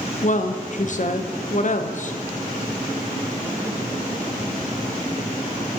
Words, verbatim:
Well, she said, what else?